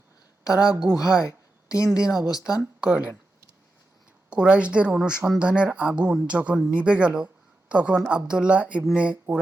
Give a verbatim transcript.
তারা গুহায় তিন দিন অবস্থান করলেন। কুরাইশদের অনুসন্ধানের আগুন যখন নিভে গেল তখন আবদুল্লাহ ইবনে